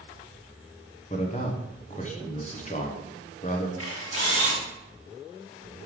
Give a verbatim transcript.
What about? questioned Missus John, rather